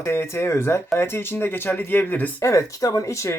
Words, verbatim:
T Y T'ye özel. H Y T için de geçerli diyebiliriz. Evet, kitabın içeriği